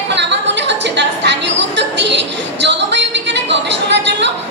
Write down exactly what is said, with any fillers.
এখন আমার মনে হচ্ছে তারা স্থানীয় উদ্যোগ দিয়ে জলবায়ু বিজ্ঞানে গবেষণার জন্য